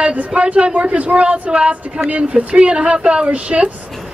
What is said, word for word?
The part-time workers were also asked to come in for three and a half hour shifts